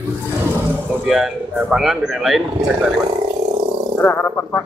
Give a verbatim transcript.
kemudian eh, pangan dan lain-lain bisa kita lewati. Ada harapan Pak